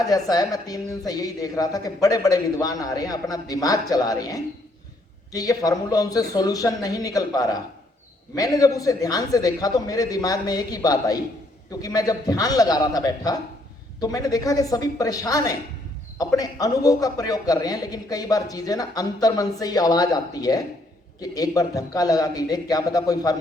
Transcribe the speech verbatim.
जैसा है, मैं तीन दिन से यही देख रहा था कि बड़े बड़े विद्वान आ रहे हैं, अपना दिमाग चला रहे हैं कि ये फार्मूला उनसे सॉल्यूशन नहीं निकल पा रहा। मैंने जब उसे ध्यान से देखा तो मेरे दिमाग में एक ही बात आई, क्योंकि मैं जब ध्यान लगा रहा था बैठा तो मैंने देखा कि सभी परेशान हैं, अपने अनुभव का प्रयोग कर रहे हैं, लेकिन कई बार चीजें ना अंतर्मन से ही आवाज आती है कि एक बार धक्का लगा के देख, क्या पता कोई फार्मूला